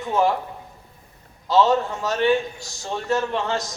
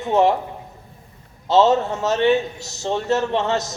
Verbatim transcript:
हुआ और हमारे सोल्जर वहाँ